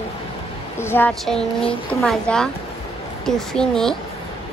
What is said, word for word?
जायचं मी माझा टिफिन आहे